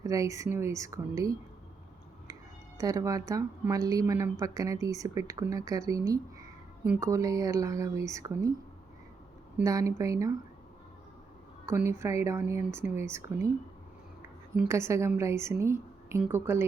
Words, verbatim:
రైస్ని వేసుకోండి. తర్వాత మళ్ళీ మనం పక్కన తీసి పెట్టుకున్న కర్రీని ఇంకో లేయర్ లాగా వేసుకొని దానిపైన కొన్ని ఫ్రైడ్ ఆనియన్స్ని వేసుకొని ఇంకా సగం రైస్ని ఇంకొక